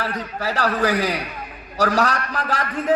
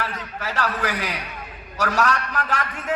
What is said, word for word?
गांधी पैदा हुए हैं और महात्मा गांधी ने